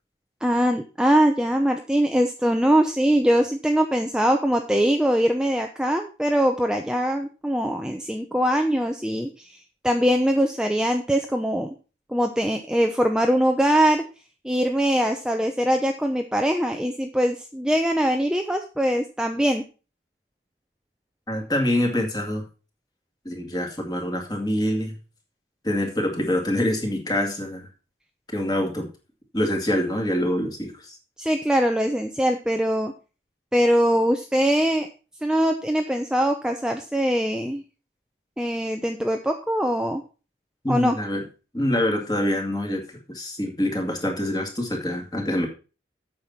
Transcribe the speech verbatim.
Ah, ah, ya, Martín, esto no, sí, yo sí tengo pensado, como te digo, irme de acá, pero por allá como en cinco años y también me gustaría antes como, como te, eh, formar un hogar, irme a establecer allá con mi pareja y si pues llegan a venir hijos, pues también. Ah, también he pensado en ya formar una familia, tener, pero primero tener eso en mi casa, que un auto, lo esencial, ¿no? Ya luego los hijos. Sí, claro, lo esencial, pero, pero usted, ¿usted no tiene pensado casarse eh, dentro de poco o, o Mm, A no? ver, la verdad todavía no, ya que pues sí implican bastantes gastos acá, acá.